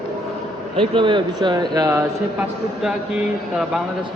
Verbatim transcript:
এই ক্লাবে বিষয় সে পাসপোর্টটা কি তারা বাংলাদেশ